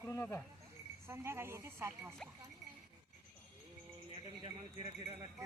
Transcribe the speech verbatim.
कुठून आता संध्याकाळी येते सात वाजता. मॅडम जमान फिरा फिरायला